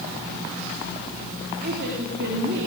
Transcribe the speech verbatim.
If it had been me,